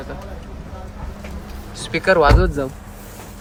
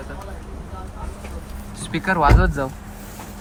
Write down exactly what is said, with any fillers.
Speaker वाजवत जाऊ.